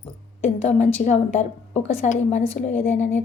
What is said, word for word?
ఎంతో మంచిగా ఉంటారు. ఒకసారి మనసులో ఏదైనా